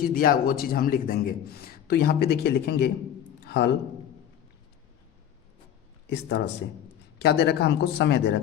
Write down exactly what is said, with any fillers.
चीज़ दिया वो चीज़ हम लिख देंगे। तो यहाँ पे देखिए लिखेंगे हल, इस तरह से क्या दे रखा हमको, समय दे रखा।